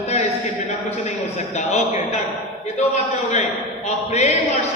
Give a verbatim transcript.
इसके बिना कुछ नहीं हो सकता। ओके डन, ये दो बातें हो गई। और प्रेम और